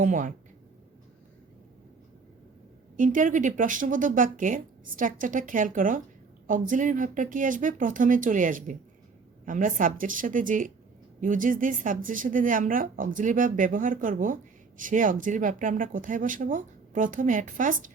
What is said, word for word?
Homework. Interrogative প্রশ্নবোধক বাক্যের স্ট্রাকচারটা খেয়াল করো। অক্সিলারি ভার্বটা কি আসবে? প্রথমে চলে আসবে। আমরা সাবজেক্টের সাথে যে ইউজেস দিই, সাবজেক্টের সাথে যে আমরা অক্সিলারি ভার্ব ব্যবহার করব, সেই অক্সিলারি ভার্বটা আমরা কোথায় বসাবো? প্রথমে অ্যাট ফার্স্ট